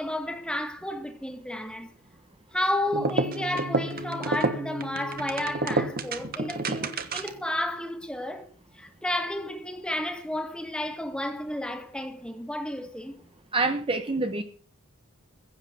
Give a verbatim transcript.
About the transport between planets. How if we are going from Earth to the Mars via transport in the fu- in the far future, traveling between planets won't feel like a once in a lifetime thing. What do you say? I'm taking the week